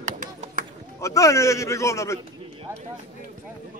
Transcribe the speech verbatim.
A daj ne jedi bregovna, bet.